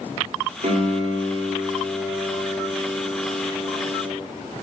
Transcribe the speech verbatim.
(no speech)